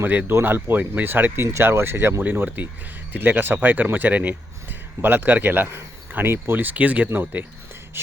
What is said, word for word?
मध्ये दोन अल्पवयीन म्हणजे साडेतीन चार वर्षाच्या मुलींवरती तिथल्या एका सफाई कर्मचाऱ्याने बलात्कार केला आणि पोलीस केस घेत नव्हते.